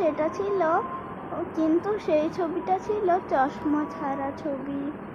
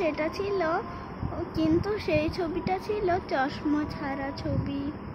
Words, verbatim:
সেটা ছিল, কিন্তু সেই ছবিটা ছিল চশমা ছাড়া ছবি।